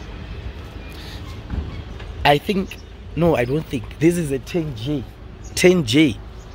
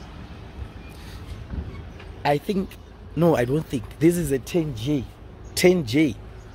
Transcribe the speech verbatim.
I think, no, I don't think. This is a ten J. ten J.